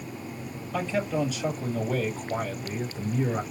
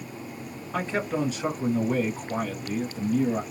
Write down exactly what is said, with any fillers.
I kept on chuckling away quietly at the mere